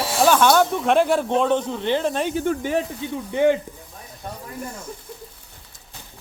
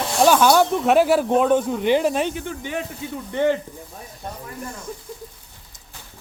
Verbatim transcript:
અલા હાલા તું ખરેખર ગોડો છું. રેડ નહીં કીધું, ડેટ કીધું, ડેટ.